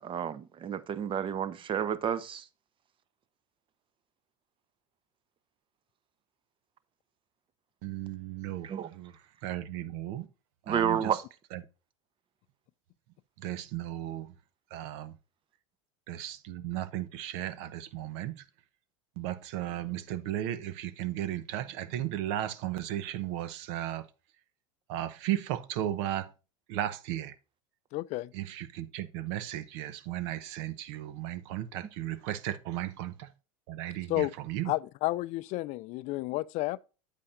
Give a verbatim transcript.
Um, anything that you want to share with us? No, apparently no. We Um, were just that there's no, um, there's nothing to share at this moment. But uh, Mister Blay, if you can get in touch, I think the last conversation was uh, uh, fifth October last year. Okay. If you can check the message, yes, when I sent you my contact, you requested for my contact, but I didn't hear So from you. how, how are you sending? You doing WhatsApp?